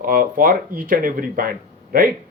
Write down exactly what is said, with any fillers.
uh, for each and every band, right?